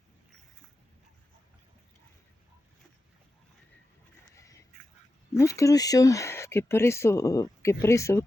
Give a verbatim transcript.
Ну, скажу, що кипарисовий